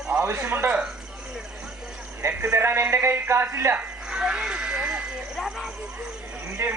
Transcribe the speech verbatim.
ആവശ്യമുണ്ട്. നിനക്ക് തരാൻ എന്റെ കയ്യിൽ കാശില്ല.